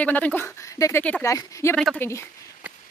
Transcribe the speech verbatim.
एक बंदा तो इनको देख देख के थक रहा है, ये पता नहीं कब थकेंगी।